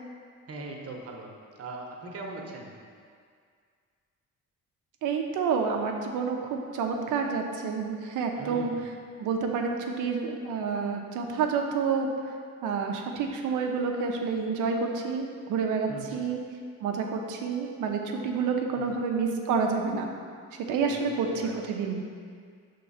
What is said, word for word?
হ্যাঁ, এই তো ভালো। আ আপনি কেমন আছেন? এই তো আমার জীবনও খুব চমৎকার যাচ্ছে। হ্যাঁ, একদম হুম, বলতে পারেন ছুটির আ যথাযথ আ সঠিক সময়গুলোকে আসলে এনজয় করছি, ঘুরে হুম, বেড়াচ্ছি, হুম, মজা করছি। মানে ছুটিগুলোকে হুম, কোনোভাবে মিস করা যাবে না। সেটাই আসলে করছি বুঝতে পারছি। প্রতিদিন।